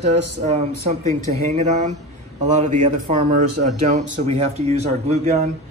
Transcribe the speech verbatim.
us um, something to hang it on. A lot of the other farmers uh, don't, so we have to use our glue gun.